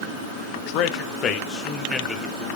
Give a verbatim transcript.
Tragic fate soon ended the group.